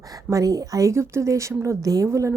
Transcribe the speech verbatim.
మరి ఐగుప్తు దేశంలో దేవులను